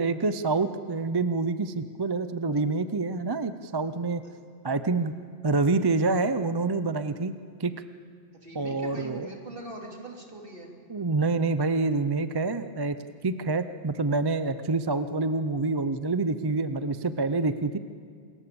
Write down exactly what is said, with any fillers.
एक south Indian movie की sequel है, मतलब रीमेक ही है है ना, एक साउथ में आई थिंक रवि तेजा है, उन्होंने बनाई थी किक। रीमेक है और भाई वो, मेरे को लगा ओरिजिनल स्टोरी है। नहीं नहीं भाई, ये रीमेक है, एक किक है। मतलब मैंने एक्चुअली साउथ वाली वो मूवी ओरिजिनल भी देखी हुई है, मतलब इससे पहले देखी थी।